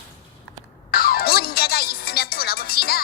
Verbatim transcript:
문제가 있으면 풀어봅시다.